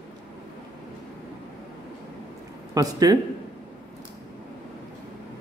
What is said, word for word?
first